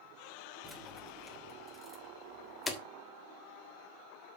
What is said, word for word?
(no speech)